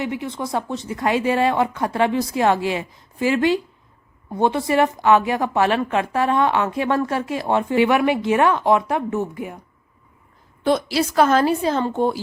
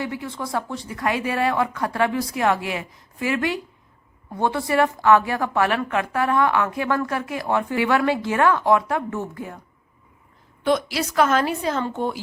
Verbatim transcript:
भी कि उसको सब कुछ दिखाई दे रहा है और खतरा भी उसके आगे है, फिर भी वो तो सिर्फ आज्ञा का पालन करता रहा आंखें बंद करके, और फिर रिवर में गिरा और तब डूब गया। तो इस कहानी से हमको